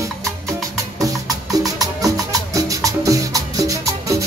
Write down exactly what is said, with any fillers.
(no speech)